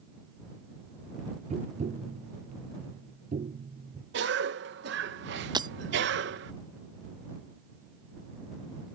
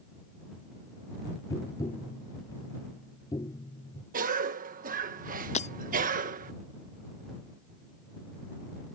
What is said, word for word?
(no speech)